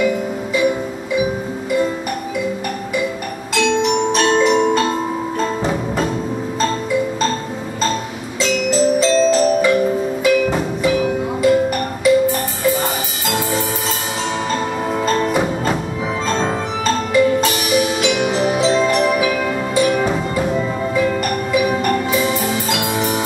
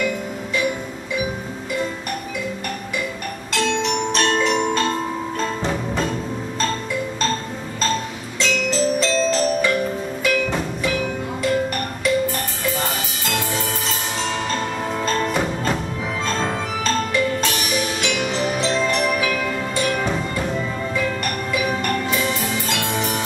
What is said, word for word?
(no speech)